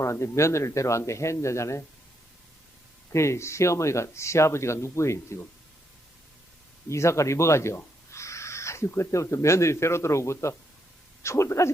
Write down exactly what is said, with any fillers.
며느리를 데려왔는데 햇여자네. 그 시어머니가, 시아버지가 누구예요, 지금? 이삿갈 입어가죠. 아주 그때부터 며느리 새로 들어오고부터 죽을 때까지